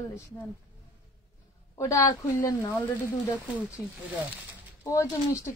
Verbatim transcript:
ওটা আর খুললেন না, অলরেডি দুইটা খুলছি। ওই যে মিষ্টি